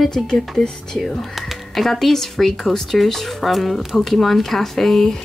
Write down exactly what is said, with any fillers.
I had to get this too. I got these free coasters from the Pokemon Cafe.